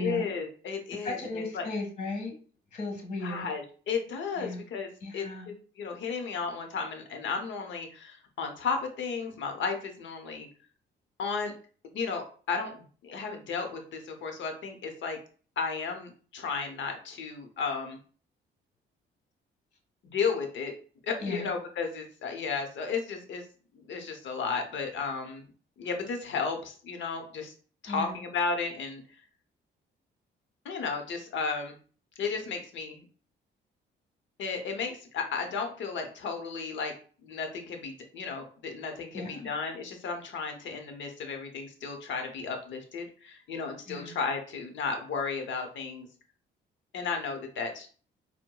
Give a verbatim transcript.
is, it is, Such a and new it's like space, right? Feels weird. God, it does Yeah. because it Yeah. it's, you know, hitting me out one time and and I'm normally on top of things, my life is normally on you know, I don't haven't dealt with this before, so I think it's like I am trying not to, um deal with it, uh, you Yeah. know, because it's uh, yeah, so it's just it's it's just a lot, but, um, yeah, but this helps, you know, just Yeah. talking about it and, you know, just, um, it just makes me it it makes I I don't feel like totally like nothing can be d you know, that nothing can be Yeah. done. It's just that I'm trying to, in the midst of everything, still try to be uplifted, you know, and still Yeah. try to not worry about things, and I know that that's